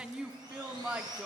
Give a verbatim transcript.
Can you feel my